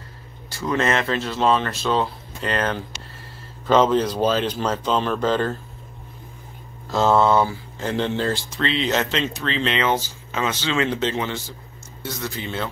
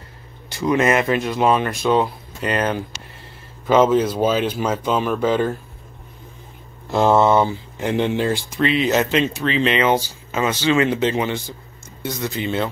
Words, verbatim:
two and a half inches long or so, and probably as wide as my thumb or better. Um, and then there's three, I think three males. I'm assuming the big one is is the female.